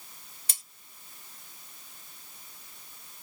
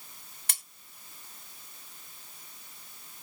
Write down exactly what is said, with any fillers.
(no speech)